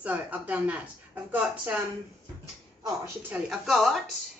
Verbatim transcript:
So I've done that. I've got, um, oh, I should tell you, I've got